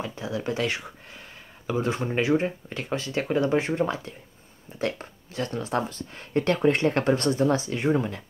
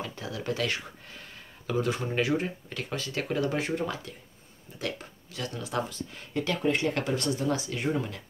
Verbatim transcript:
matė, bet aišku, dabar daug žmonių nežiūri, ir tikriausiai tie, kurie dabar žiūri, matė. Bet taip, jūs esate nuostabus. Ir tie, kurie išlieka per visas dienas ir žiūri mane,